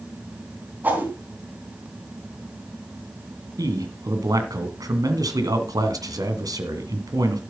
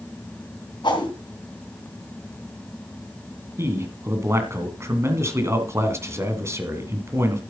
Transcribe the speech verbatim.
He, or the black coat, tremendously outclassed his adversary in point of